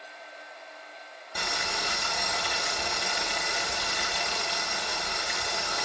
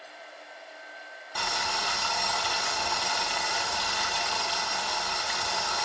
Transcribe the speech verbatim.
(no speech)